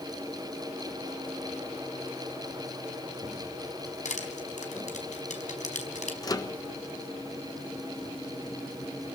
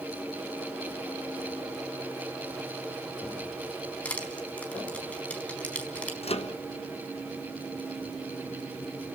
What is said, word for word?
(no speech)